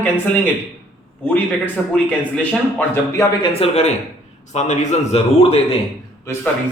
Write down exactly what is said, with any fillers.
Cancelling it, पूरी ticket से पूरी कैंसिलेशन, और जब भी आप ये कैंसिल करें सामने रीजन जरूर दे दें। तो इसका